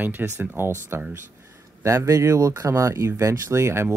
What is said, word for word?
Scientists and All-Stars. That video will come out eventually. I will